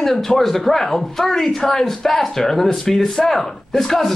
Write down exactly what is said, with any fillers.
them towards the ground thirty times faster than the speed of sound. This causes